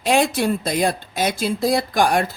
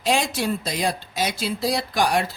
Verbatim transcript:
अचिंत्यत। अचिंत्यत का अर्थ